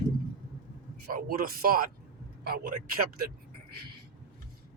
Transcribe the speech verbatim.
If I would have thought, I would have kept it.